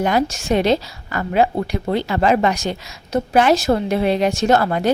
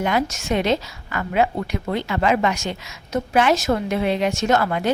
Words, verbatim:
Lunch সেরে আমরা উঠে পড়ি আবার বাসে। তো প্রায় সন্ধে হয়ে গেছিলো আমাদের